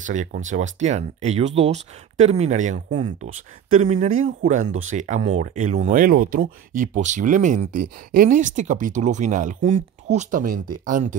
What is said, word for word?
estaría con Sebastián. Ellos dos terminarían juntos, terminarían jurándose amor el uno al otro y posiblemente en este capítulo final, justamente antes